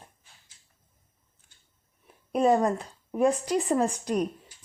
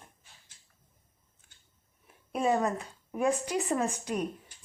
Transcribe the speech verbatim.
eleventh, Vesti Semesti.